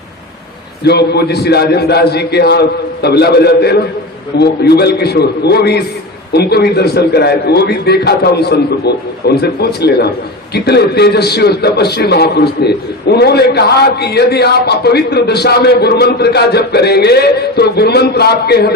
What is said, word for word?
जो पूज्य श्री राजेंद्र दास जी के यहाँ तबला बजाते हैं ना, वो युगल किशोर, वो भी उनको भी दर्शन कराए, वो भी देखा था उन संत को, उनसे पूछ लेना कितने तेजस्वी और तपस्वी महापुरुष थे। उन्होंने कहा कि यदि आप अपवित्र दिशा में गुरुमंत्र का जप करेंगे तो गुरुमंत्र आपके